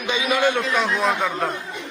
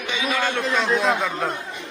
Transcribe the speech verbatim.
ਕਈ ਨਾਲੇ ਲੁੱਟਾਂ ਹੋਆ ਕਰਦਾ।